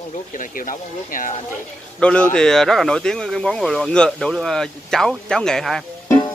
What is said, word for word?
Món ruốc là kiểu nấu món ruốc nha anh chị. Đô Lương thì rất là nổi tiếng với cái món ngựa đỗ cháo cháo nghệ hả em?